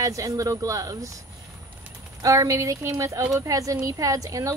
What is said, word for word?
pads and little gloves. Or maybe they came with elbow pads and knee pads and the